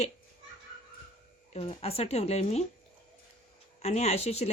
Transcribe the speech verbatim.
असं ठेवलं आहे मी आणि अशी शिलाई